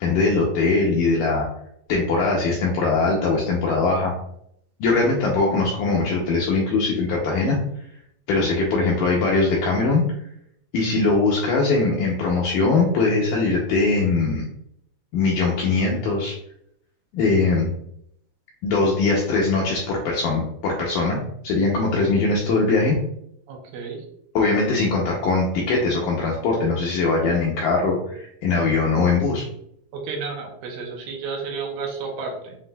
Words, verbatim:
depende del hotel y de la temporada, si es temporada alta o es temporada baja. Yo realmente tampoco conozco como muchos hoteles all inclusive en Cartagena, pero sé que por ejemplo hay varios de Cameron y si lo buscas en, en promoción puede salirte en millón quinientos, eh, dos días, tres noches por persona, por persona. Serían como tres millones todo el viaje. Ok. Obviamente sin contar con tiquetes o con transporte. No sé si se vayan en carro, en avión o en bus. Ok, nada, pues eso sí ya sería un gasto aparte.